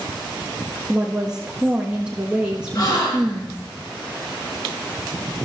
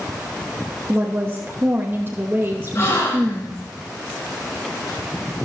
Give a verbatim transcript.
Blood was pouring into the waves from the seams.